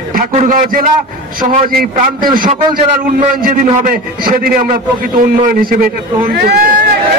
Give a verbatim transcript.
ঠাকুরগাঁও জেলা সহ এই প্রান্তের সকল জেলার উন্নয়ন যেদিন হবে সেদিনই আমরা প্রকৃত উন্নয়ন হিসেবে এটা গ্রহণ করব।